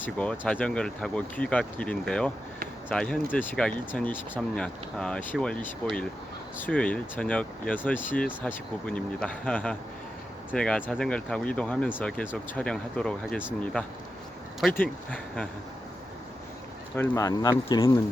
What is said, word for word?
치고 자전거를 타고 귀갓길인데요. 자, 현재 시각 이천이십삼 년 시월 이십오일 수요일 저녁 여섯 시 사십구 분입니다. 제가 자전거를 타고 이동하면서 계속 촬영하도록 하겠습니다. 화이팅! 얼마 안 남긴 했는데